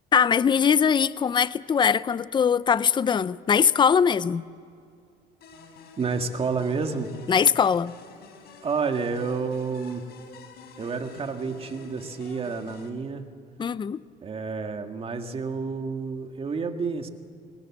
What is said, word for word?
Tá, mas me diz aí como é que tu era quando tu tava estudando? Na escola mesmo. Na escola mesmo? Na escola. Olha, eu, eu era um cara bem tímido assim, era na minha, Uhum. é, mas eu, eu ia bem, assim.